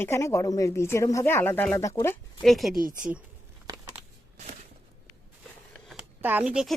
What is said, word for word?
এখানে গরমের বীজ এরকমভাবে আলাদা আলাদা করে রেখে দিয়েছি। তা আমি দেখে